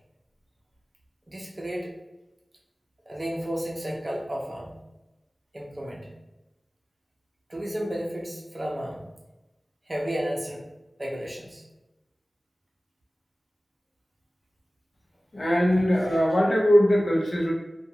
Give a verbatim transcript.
This create reinforcing cycle of uh, improvement. Tourism benefits from uh, heavily enhanced regulations. And uh, what about the cultural